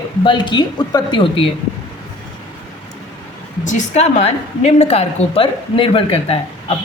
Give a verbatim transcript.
बल की उत्पत्ति होती है, जिसका मान निम्न कारकों पर निर्भर करता है। अब